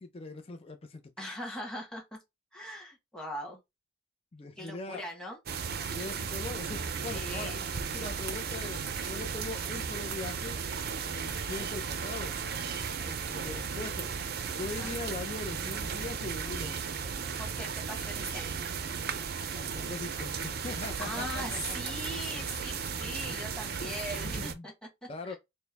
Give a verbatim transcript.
y te regresa al, al presente tú. Wow, qué Sería, locura, ¿no? sería bueno, sí. Bueno, ahora, Sí. si la pregunta es, yo no tengo un solo viaje, pienso el pasado. Este, por eso, yo iría al año dos mil diez o dos mil once. ¿Por qué te pasó en ese año? A México. Ah, sí, sí, sí, yo también. Claro,